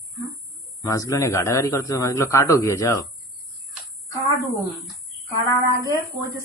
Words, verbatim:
মাছগুলো নিয়ে গাড়াগাড়ি করতে, মাছগুলো কাটো গিয়ে যাও। কাটবো, কাটার আগে কইতে